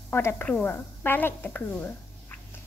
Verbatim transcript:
or the pool. I like the pool.